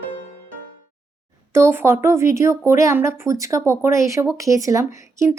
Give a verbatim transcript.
তো photo video করে আমরা ফুচকা পকোড়া এসবও খেয়েছিলাম, কিন্তু